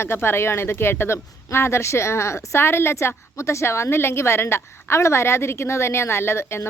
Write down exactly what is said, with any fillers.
എന്നൊക്കെ പറയുവാണ് ഇത് കേട്ടതും. ആദർശ് സാരല്ല അച്ഛാ, മുത്തശ്ശ വന്നില്ലെങ്കിൽ വരണ്ട, അവൾ വരാതിരിക്കുന്നത് തന്നെയാണ് നല്ലത് എന്ന്